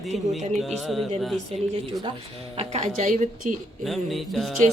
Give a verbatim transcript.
gootanii dhiisuu ni dandeessanii jechuudha. Akka ajaa'ibaatti bilcheessa.